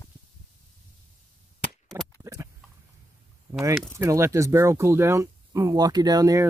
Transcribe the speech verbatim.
All right, gonna let this barrel cool down. I'm gonna walk you down there.